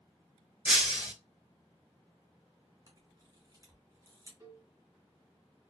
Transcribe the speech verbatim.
(no speech)